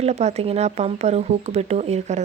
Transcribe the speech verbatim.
இதில் பார்த்தீங்கன்னா பம்பரும் ஹூக் பெட்டும் இருக்கிறது